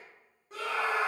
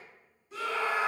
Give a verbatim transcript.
(no speech)